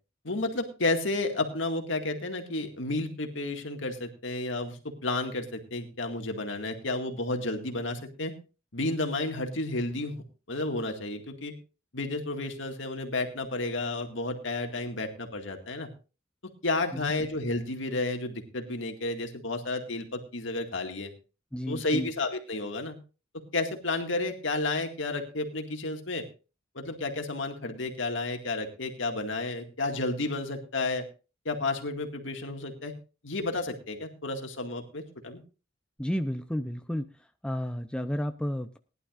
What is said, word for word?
वो मतलब कैसे अपना वो क्या कहते हैं ना कि मील प्रिपरेशन कर सकते हैं या उसको प्लान कर सकते हैं कि क्या मुझे बनाना है? क्या वो बहुत जल्दी बना सकते हैं? Be in the mind her cheese healthy हो मतलब होना चाहिए क्योंकि बिज़नेस प्रोफ़ेशनल्स हैं, उन्हें बैठना पड़ेगा और बहुत टायर टाइम बैठना पड़ जाता है ना? तो क्या खाएँ जी, जो हेल्दी भी रहे, जो दिक्कत भी नहीं करे? जैसे बहुत सारा तेल-पक चीज़ अगर खा लिए, जी, तो वो सही जी। भी साबित नहीं होगा ना? तो कैसे प्लान करें? क्या लाएँ? क्या रखें अपने किचन्स में? मतलब क्या-क्या सामान खरीदें, क्या लाएँ, क्या रखें, क्या बनाएँ, क्या जल्दी बन सकता है, क्या पाँच मिनट में प्रिपरेशन हो सकता है? ये बता सकते हैं क्या थोड़ा-सा सम अप में छोटा में? जी, बिल्कुल, बिल्कुल। अ, ज अगर आप